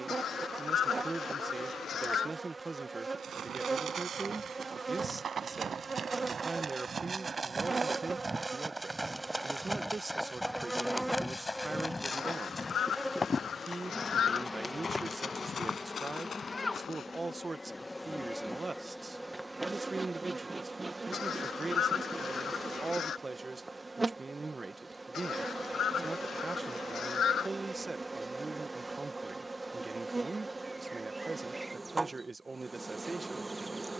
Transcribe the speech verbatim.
The most improved M C, there is nothing pleasanter to get overheard to. This, he said, is the time they refuse to walk and think at the exits. It is not this the sort of prison in which the tyrant will be bound. He, being by nature such as we have described, is full of all sorts of fears and lusts. Let us read individuals, prisoners for greatest experience of all the pleasures which we enumerated. Again, is not the passionate mind wholly set upon moving and conquering, and getting gain? Assuming at present that pleasure is only the cessation